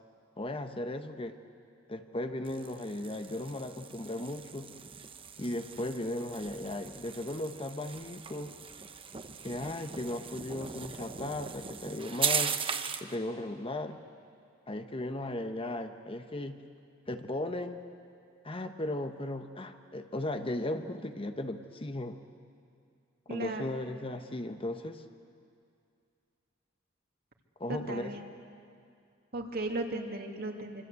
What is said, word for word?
No es hacer eso que después vienen los ayayay. Yo no me la acostumbré mucho y después vienen los ayayay. Después cuando estás bajito, que ay, que no has podido hacer mucha plata, que te ha ido mal, que te ha ido regular. Ahí es que vienen los ayayay. Ahí es que te ponen, ah, pero, pero, ah, eh, o sea, ya llega un punto que ya te lo exigen. Cuando eso no Claro, debe ser así. Entonces, ojo con eso. totalmente. Ok, lo tendré, lo tendré.